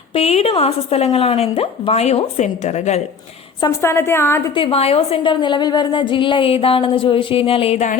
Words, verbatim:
Paid വാസസ്ഥലങ്ങളാണ് എന്ത്? Bio സെന്ററുകൾ. സംസ്ഥാനത്തെ ആദ്യത്തെ ബയോ സെന്റർ നിലവിൽ വരുന്ന ജില്ല ഏതാണെന്ന് ചോദിച്ചു കഴിഞ്ഞാൽ ഏതാണ്?